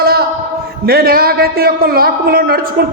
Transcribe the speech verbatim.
నేను ఎలాగైతే యొక్క లోకంలో నడుచుకుంటూ